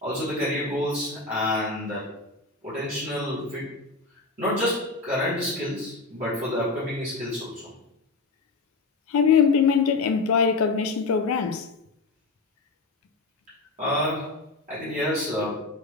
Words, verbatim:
also the career goals and the potential fit, not just current skills but for the upcoming skills also. Have you implemented employee recognition programs? Uh, I think yes. Uh,